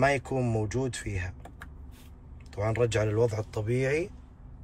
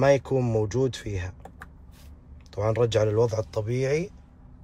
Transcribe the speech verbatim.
ما يكون موجود فيها. طبعا رجع للوضع الطبيعي.